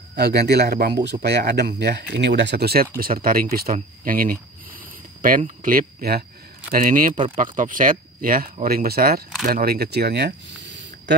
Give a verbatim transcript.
uh, ganti leher bambu supaya adem ya. Ini udah satu set beserta ring piston yang ini, pen, klip ya. Dan ini per pak top set ya, o-ring besar dan o-ring kecilnya.